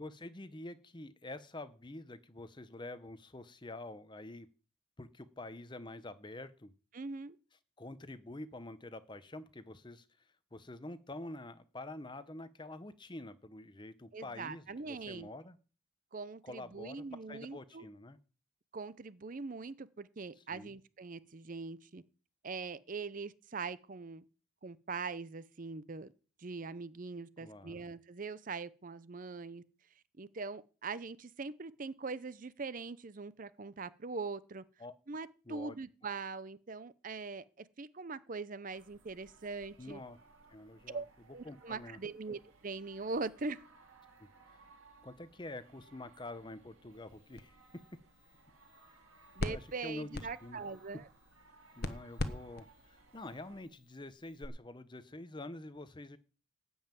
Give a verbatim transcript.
Você diria que essa vida que vocês levam social aí, porque o país é mais aberto, Uhum. contribui para manter a paixão? Porque vocês vocês não estão na para nada naquela rotina, pelo jeito o país que você Exatamente. mora, Contribui colabora para sair da muito rotina, né? contribui muito, porque a Sim. gente conhece gente, eh, ele sai com com pais, assim, do de amiguinhos das Claro. crianças, eu saio com as mães, então a gente sempre tem coisas diferentes um para contar para o outro, Ó, não é tudo lógico. igual, então, eh, fica uma coisa mais interessante. Nossa senhora, eu já eu vou Indo para uma acompanhar. academia, ele treina em outra. Sim. Quanto é que é custa uma casa lá em Portugal aqui? Acho que é o meu Depende da destino. casa. Não, eu vou não, realmente dezesseis anos, você falou dezesseis anos e vocês